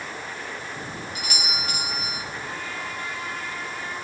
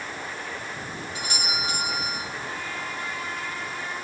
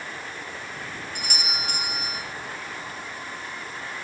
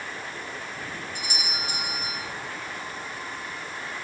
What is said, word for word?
(no speech)